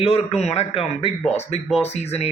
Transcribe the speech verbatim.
எல்லோருக்கும் வணக்கம். Big pass big Boss season